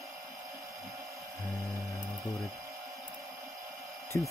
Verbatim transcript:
And I'll go to